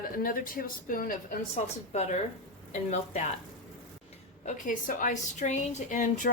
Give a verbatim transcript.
Another tablespoon of unsalted butter and melt that. Okay, so I strained and dried